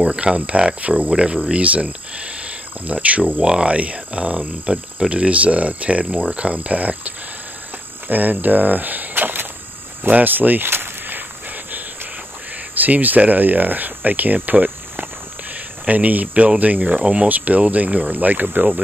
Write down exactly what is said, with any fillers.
more compact for whatever reason. I'm not sure why, um, but but it is a tad more compact. And uh, lastly, seems that I uh, I can't put any building or almost building or like a building